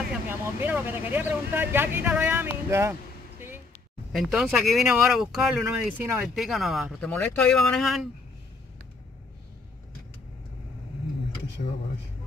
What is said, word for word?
Gracias, mi amor. Mira, lo que te quería preguntar, ya quítalo ya, mi. Ya. Sí. Entonces aquí vine ahora a buscarle una medicina a Bertica Navarro. ¿Te molesta hoy va a manejar? Este se va, parece.